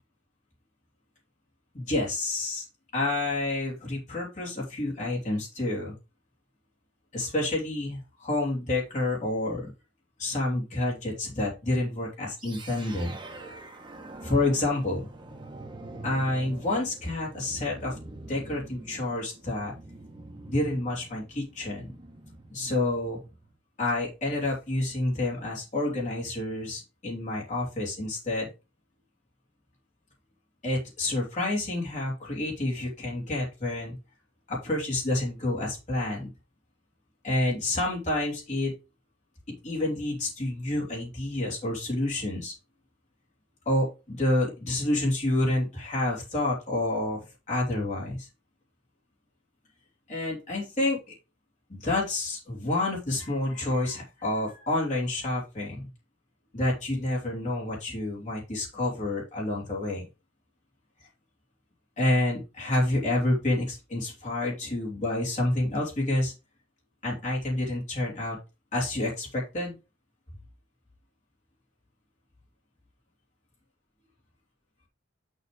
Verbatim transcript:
Yes, I've repurposed a few items too, especially home decor or some gadgets that didn't work as intended. For example, I once got a set of decorative jars that didn't match my kitchen, so I ended up using them as organizers in my office instead. It's surprising how creative you can get when a purchase doesn't go as planned. And sometimes it it even leads to new ideas or solutions, or the, the solutions you wouldn't have thought of otherwise. And I think that's one of the small joys of online shopping, that you never know what you might discover along the way. And have you ever been ex- inspired to buy something else because an item didn't turn out as you expected?